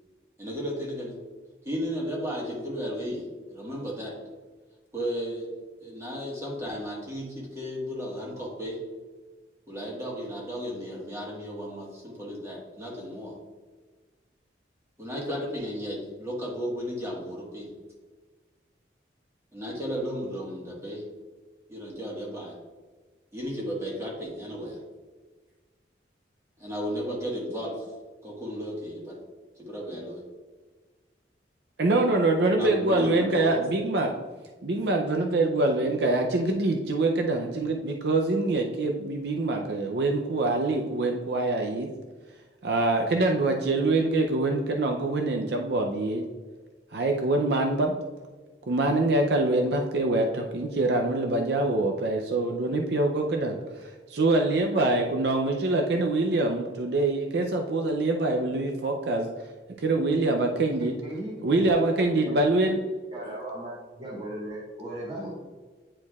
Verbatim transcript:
And I got to think in and never I can do away. Remember that. Where now sometime I think it came below and copy. Will I dog in a dog in the near near one month? Simple as that. Nothing more. When I try to pin a yet, local go when the jam will pay. And I tell a room dome the bay. You know, Jordan by. You need to be back trapping anywhere. And I will never get involved. Kokun Loki, but to prepare. No, no, no, don't pay well when kaya Big Mac. Big Mac don't pay well when kaya chinkity to wake it down, chink because in here Big Mac when Kuali, when Kuaya eat. Ah, kadang dua jeluin ke kawan kenal kawan yang campur ni, ai kawan man bab, kuman ni akan luin bab ke web talking ciran mula bajau apa, so doni piau kau kadang. So alia by kunang macam kena William today, ke suppose alia by Louis focus, kena William akan dit, William akan dit baluin.